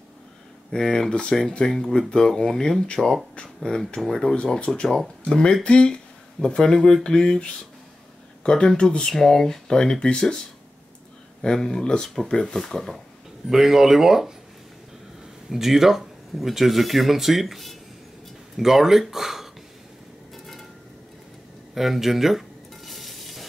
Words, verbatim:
And the same thing with the onion chopped, and tomato is also chopped. The methi, the fenugreek leaves, cut into the small tiny pieces, and let's prepare tadka now. Bring olive oil, jeera, which is a cumin seed, garlic and ginger.